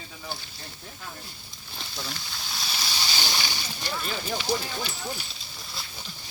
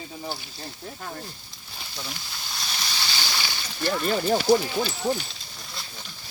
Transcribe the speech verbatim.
เดี๋ยวเดี๋ยวเดี๋ยวคุณคุณคุณ